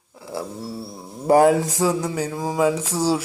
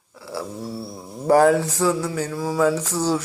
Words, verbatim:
മനസ്സൊന്ന് മിനിമം മനസ്സ്